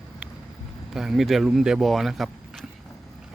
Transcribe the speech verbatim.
ทางมีแต่หลุมแต่บ่อนะครับ